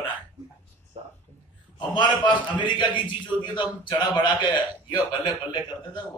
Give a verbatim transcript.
हमारे पास अमेरिका की चीज होती है तो हम चढ़ा बढ़ा के ये बल्ले बल्ले करते थे।